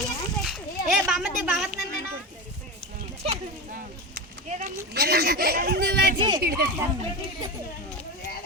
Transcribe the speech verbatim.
ఏ బామతే బామత నన్నేనా